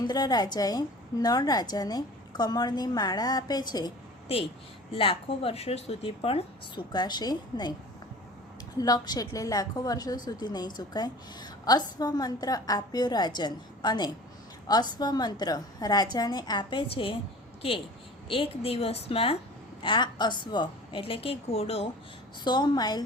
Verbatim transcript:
ઇન્દ્ર રાજાએ નળ રાજાને કમળની માળા આપે છે તે લાખો વર્ષો સુધી પણ સુકાશે નહીં. લક્ષ એટલે લાખો વર્ષો સુધી નહીં સુકાય. અશ્વમંત્ર આપ્યો રાજન અને અશ્વમંત્ર રાજાને આપે છે કે એક દિવસમાં આ અશ્વ એટલે કે ઘોડો સો માઇલ